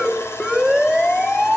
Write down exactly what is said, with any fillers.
(no speech)